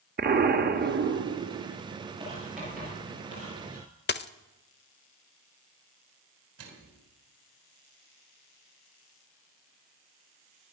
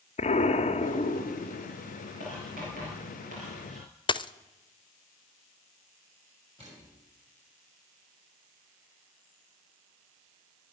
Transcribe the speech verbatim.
(no speech)